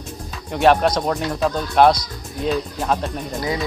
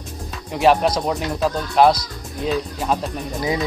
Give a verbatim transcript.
क्योंकि आपका सपोर्ट नहीं होता तो काश ये यहाँ तक नहीं रहता।